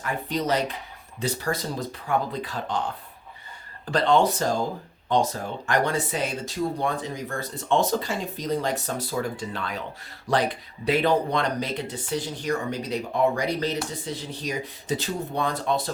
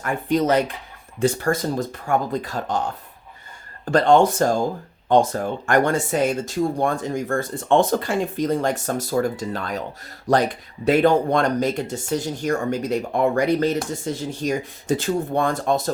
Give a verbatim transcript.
I feel like this person was probably cut off. But also, also, I want to say the Two of Wands in reverse is also kind of feeling like some sort of denial. Like they don't want to make a decision here, or maybe they've already made a decision here. The Two of Wands also